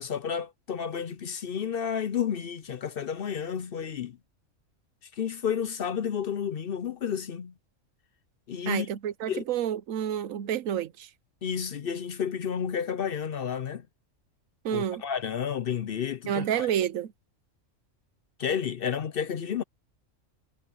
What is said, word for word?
só pra tomar banho de piscina e dormir. Tinha café da manhã, foi. Acho que a gente foi no sábado e voltou no domingo, alguma coisa assim. Ah, E então foi só tipo um, um, um pernoite. isso, e a gente foi pedir uma moqueca baiana lá, né? Com Hum, camarão, dendê, tenho tudo até mais. medo. Kelly, era moqueca de limão.